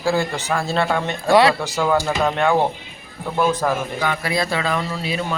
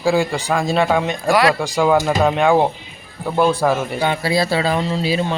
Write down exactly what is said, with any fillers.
કરે તો સાંજના ટાઈમે અથવા તો સવારના ટાઈમે આવો તો બહુ સારું રહે. કાંકરિયા તળાવનું નિર્માણ